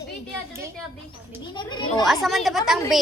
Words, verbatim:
Oh, asa man dapat ang base?